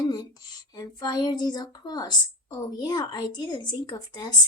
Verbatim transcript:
it and fired it across. Oh yeah, I didn't think of that.